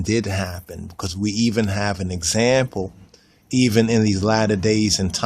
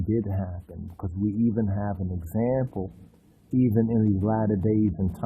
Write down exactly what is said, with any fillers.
did happen, because we even have an example, even in these latter days and times.